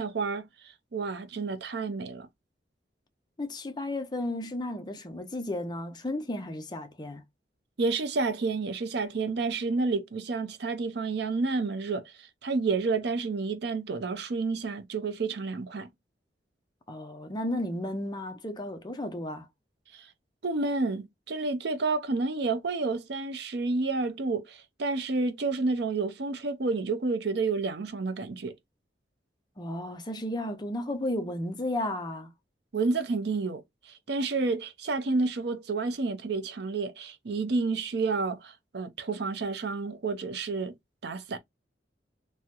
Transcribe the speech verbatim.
花儿，哇，真的太美了。那七八月份是那里的什么季节呢？春天还是夏天？也是夏天，也是夏天，但是那里不像其他地方一样那么热，它也热，但是你一旦躲到树荫下，就会非常凉快。哦，那那里闷吗？最高有多少度啊？不闷，这里最高可能也会有三十一二度，但是就是那种有风吹过，你就会觉得有凉爽的感觉。哦，三十一二度，那会不会有蚊子呀？蚊子肯定有，但是夏天的时候紫外线也特别强烈，一定需要呃涂防晒霜或者是打伞。